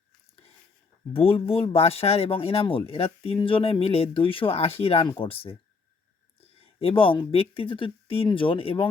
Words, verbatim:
বুলবুল, বাশার এবং এনামুল এরা তিনজনে মিলে দুইশো আশি রান করছে এবং ব্যক্তি যেহেতু তিনজন এবং